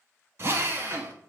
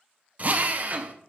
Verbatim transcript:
(no speech)